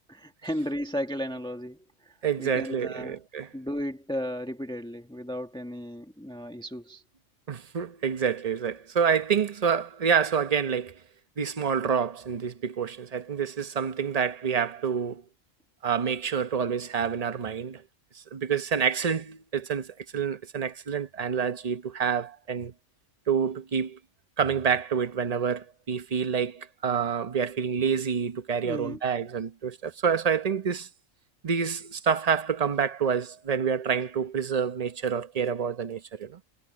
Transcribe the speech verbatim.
and recycle analogy. You can Exactly. uh, do it uh, repeatedly without any uh, issues. Exactly, exactly. So I think so. Yeah. So again, like these small drops in these big oceans, I think this is something that we have to uh, make sure to always have in our mind. It's- because it's an excellent, it's an excellent, it's an excellent analogy to have and to to keep coming back to it whenever we feel like uh, we are feeling lazy to carry our own Mm. bags and do stuff. So so I think this these stuff have to come back to us when we are trying to preserve nature or care about the nature. You know.